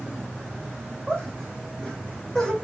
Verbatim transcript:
(no speech)